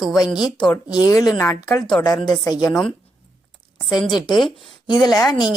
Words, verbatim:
துவங்கி தொ ஏழு நாட்கள் தொடர்ந்து செய்யணும். செஞ்சுட்டு இதில் நீங்கள்